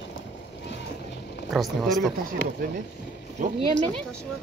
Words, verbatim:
Красный Восток.